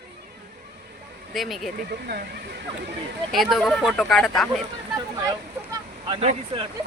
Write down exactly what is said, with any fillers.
दे मी घेते. हे दोघं फोटो काढत आहेत.